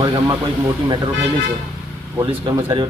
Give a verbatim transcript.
અમારા ગામમાં કોઈ મોટી મેટર ઉઠાયેલી છે, પોલીસ કર્મચારીઓ